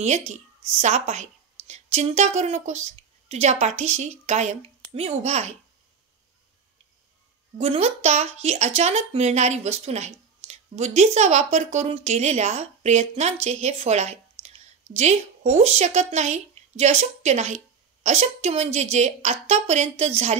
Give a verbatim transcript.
नियती साप आहे. चिंता करू नकोस, तुझ्या पाठीशी कायम मी उभा आहे. गुणवत्ता ही अचानक मिळणारी वस्तू नाही, बुद्धीचा वापर करून केलेल्या प्रयत्नांचे हे फळ आहे. जे होऊ शकत नाही, जे अशक्य नाही. अशक्य म्हणजे जे आतापर्यंत झाले